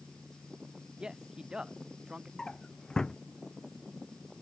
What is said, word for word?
Yes, he does. Drunk.